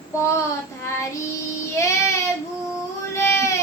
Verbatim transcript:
পথ হারিয়ে